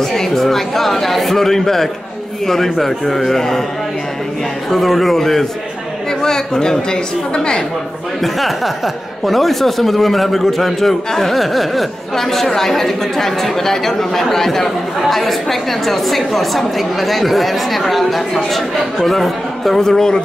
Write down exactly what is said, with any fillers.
Uh, my God, I flooding back, yes. flooding back, yeah, yeah, yeah. yeah, yeah. So they were good old days. They were good old days for the men. Well, no, I saw some of the women having a good time too. Uh, well, I'm sure I had a good time too, but I don't remember either. I was pregnant or sick or something, but anyway, I was never out that much. Well, that, that was the role of